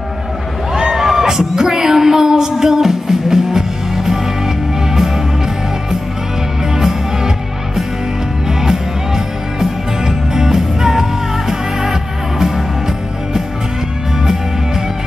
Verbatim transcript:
So grandma's gonna fly.